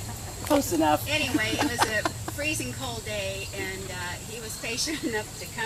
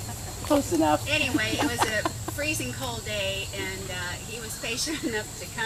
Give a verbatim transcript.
Close enough. Anyway, it was a freezing cold day, and uh, he was patient enough to come.